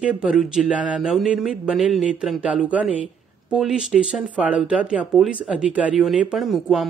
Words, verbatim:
કે ભરૂચ જિલ્લાના નવનિર્મિત બનેલ નેત્રંગ તાલુકાને પોલીસ સ્ટેશન ફાળવતા ત્યાં પોલીસ અધિકારીઓને પણ મૂકવામાં